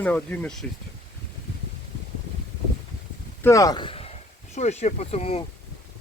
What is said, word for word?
один і шість. Так, що ще по цьому